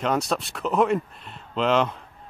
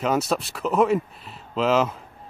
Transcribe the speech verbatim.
Can't stop scoring. Well,